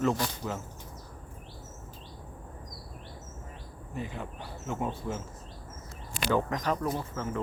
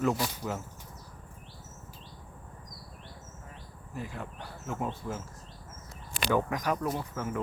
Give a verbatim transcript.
ลูกมะเฟืองนี่ครับลูกมะเฟืองดกนะครับลูกมะเฟืองดก